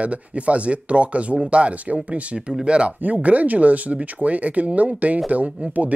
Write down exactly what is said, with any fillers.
e fazer trocas voluntárias, que é um princípio liberal. E o grande lance do Bitcoin é que ele não tem, então, um poder